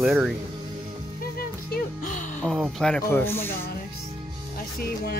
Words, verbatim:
Glittery. Cute. Oh, platypus. Oh my gosh. I see one.